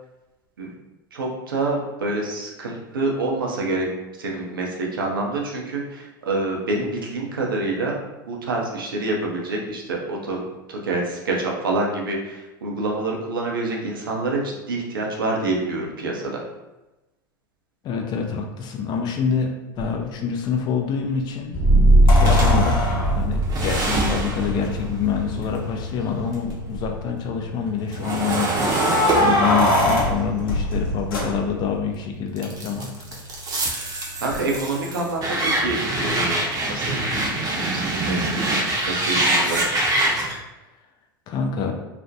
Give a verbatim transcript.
Çok da böyle sıkıntı olmasa gerek senin mesleki anlamda. Çünkü, ııı, benim bildiğim kadarıyla bu tarz işleri yapabilecek, işte, AutoCAD, SketchUp falan gibi uygulamaları kullanabilecek insanlara ciddi ihtiyaç var diye biliyorum piyasada. Evet, evet, haklısın ama şimdi daha üçüncü sınıf olduğum için şey yapamadım. Hani gerçek bir fabrikada gerçek bir mühendis olarak başlayamadım ama uzaktan çalışmam bile şu an bana yeterli. Sonra bu işleri fabrikalarda daha büyük şekilde yapacağım artık. Kanka ekonomik anlamda peki, eee, nasıl mesleğin olarak? Kanka